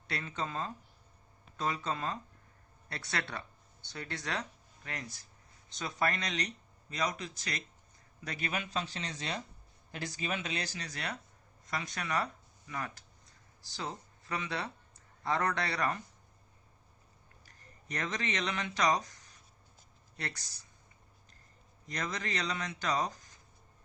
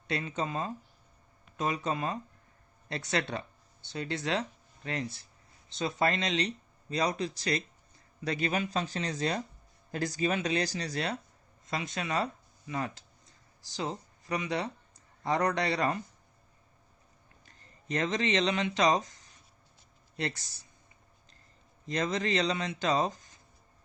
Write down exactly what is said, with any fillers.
ten comma twelve comma etc. So it is the range. So finally we have to check the given function is a, that is given relation is a function or not. So from the arrow diagram, every element of x, every element of